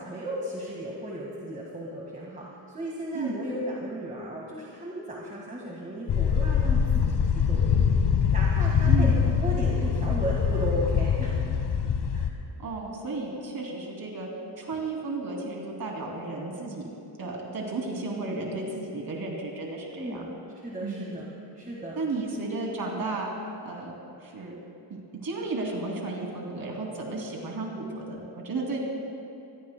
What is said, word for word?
朋友其实也会有自己的风格偏好，所以现在我有两个女儿，就是她们早上想选什么衣服，我都让她们自己去做决定，哪怕搭配多点一条纹，我都 OK。哦，所以确实是这个穿衣风格，其实就代表了人自己呃的主体性或者人对自己的一个认知，真的是这样。是的，是的，是的。那你随着长大，呃，是你经历了什么穿衣风格，然后怎么喜欢上古着的呢？我真的对